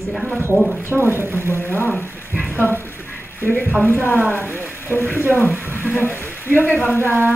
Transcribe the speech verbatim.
하나 더 맞춰오셨던 거예요. 그래서 이렇게 감사 좀 크죠? 이렇게 감사